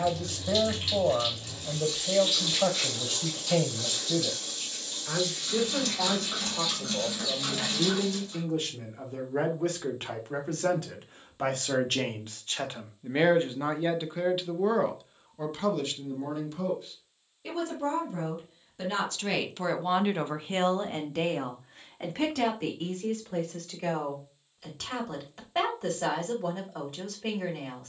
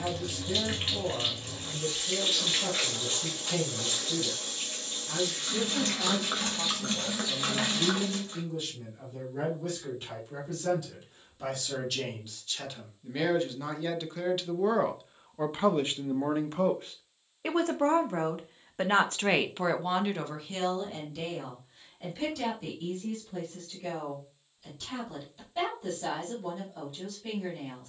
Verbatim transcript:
How the spare form and the pale complexion which she came mistreat it. As different as possible from the brooding Englishmen of the red whiskered type represented by Sir James Chetham. The marriage was not yet declared to the world, or published in the Morning Post. It was a broad road, but not straight, for it wandered over hill and dale, and picked out the easiest places to go. The tablet about the size of one of Ojo's finger nails.